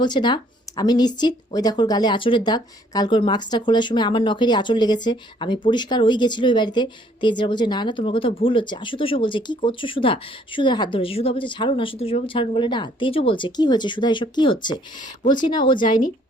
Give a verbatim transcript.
বলছে না আমি নিশ্চিত, ওই দেখোর গালে আঁচড়ের দাগ, কালকে ওর মাস্কটা খোলার সময় আমার নখেরই আঁচড় লেগেছে, আমি পরিষ্কার ওই গেছিলো ওই বাড়িতে। তেজরা বলছে না না তোমার কথা ভুল হচ্ছে। আশুতোষও বলছে কি করছো সুধা, সুধার হাত ধরেছে। সুধা বলছে ছাড়ুন, আশুতোষ বাবু ছাড়ুন। বলে না। তেজও বলছে কি হয়েছে সুধা, এসব কি হচ্ছে? বলছি না ও যায়নি,